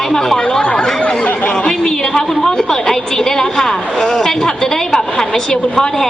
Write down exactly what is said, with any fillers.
ให้มา follow ไม่มีนะคะคุณพ่อเปิด ไอ จี ได้แล้วค่ะแฟนคลับจะได้แบบหันมาเชียร์คุณพ่อแทน